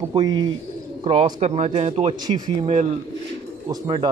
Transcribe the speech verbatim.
कोई क्रॉस करना चाहें तो अच्छी फ़ीमेल उसमें डाल